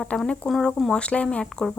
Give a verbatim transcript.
বাটা মানে কোনো রকম মশলাই আমি অ্যাড করব